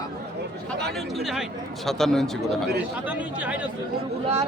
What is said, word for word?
সাতান্ন ইঞ্চি করে হাইট সাতান্ন ইঞ্চি করে হাইট সাতান্ন ইঞ্চি হাইট আছে